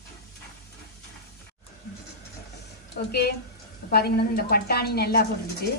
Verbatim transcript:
okay பாத்தீங்கன்னா இந்த பட்டாணி நல்லா போட்டுக்கிட்டு